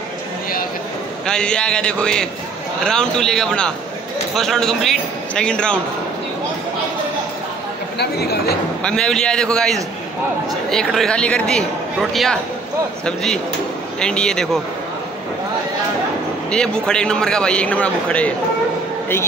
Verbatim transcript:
Guys ये आ गया देखो, ये राउंड टू लेगा अपना। First round complete, second round अपना भी दिखा दे भाई। मैं भी लिया देखो गाइस, एक कटोरी खाली कर दी, रोटियां सब्जी एंड ये देखो, ये बुखड़े एक नंबर का भाई, एक नंबर का बुखड़े है।